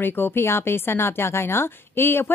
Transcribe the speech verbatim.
တွေကိုဖိအားပေးဆန္ဒပြခိုင်းတာအေး